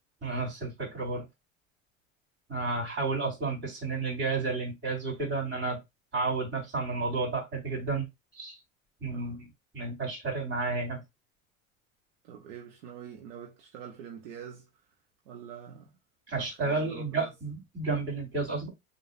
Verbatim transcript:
سيلف فكرة برضه. أحاول أصلا في السنين الجاية زي الامتياز وكده إن أنا أعود نفسي عن الموضوع ده عادي جدا، م- ميبقاش فارق معايا يعني. طب ايه، مش ناوي ناوي تشتغل في الامتياز ولا هتخليها أشتغل ج- خلاص؟ جنب الامتياز أصلا.